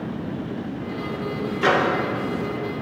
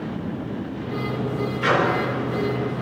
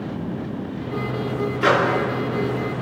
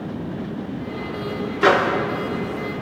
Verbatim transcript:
(no speech)